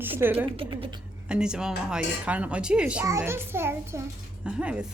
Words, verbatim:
Anneciğim ama hayır. Karnım acıyor ya şimdi. Aha, evet.